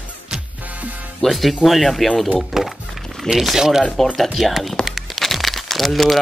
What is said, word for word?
Questi qua li apriamo dopo. Inizia ora il portachiavi. Allora